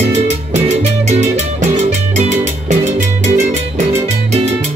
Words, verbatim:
(no speech)